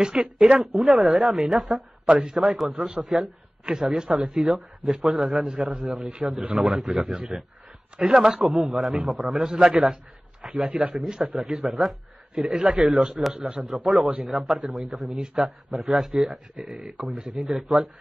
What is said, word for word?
Es que eran una verdadera amenaza para el sistema de control social que se había establecido después de las grandes guerras de la religión. De es una buena explicación, sí. Es la más común ahora mismo, mm. por lo menos es la que las, aquí iba a decir las feministas, pero aquí es verdad. Es decir, es la que los, los, los antropólogos y en gran parte el movimiento feminista, me refiero a este, eh, como investigación intelectual,